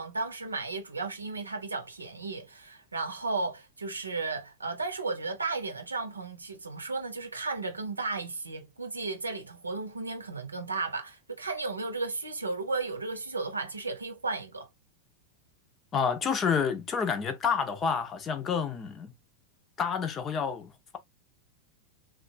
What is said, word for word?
当时买也主要是因为它比较便宜。然后就是呃，但是我觉得大一点的帐篷去怎么说呢，就是看着更大一些，估计在里头活动空间可能更大吧，就看你有没有这个需求。如果有这个需求的话，其实也可以换一个。啊、呃，就是就是感觉大的话，好像更搭的时候要